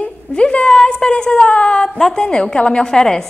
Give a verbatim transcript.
viver a experiência da, da Ateneu, que ela me oferece.